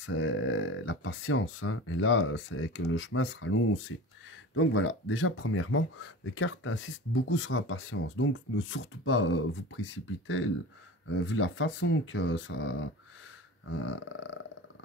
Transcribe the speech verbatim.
c'est la patience. Hein. Et là, c'est que le chemin sera long aussi. Donc voilà, déjà premièrement, les cartes insistent beaucoup sur la patience. Donc ne surtout pas euh, vous précipiter, euh, vu la façon que ça, euh,